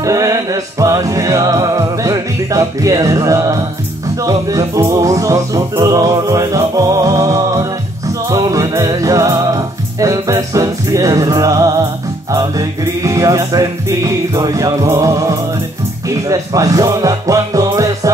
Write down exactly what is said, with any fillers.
en España, bendita tierra, donde puso su trono el amor. Solo en ella el beso encierra alegría, sentido y amor. Y la española cuando es